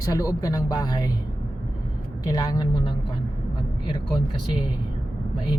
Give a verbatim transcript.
sa loob ka ng bahay, kailangan mo ng mag aircon kasi mainit.